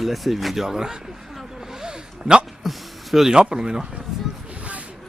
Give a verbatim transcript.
Let's video, no, spero di no perlomeno.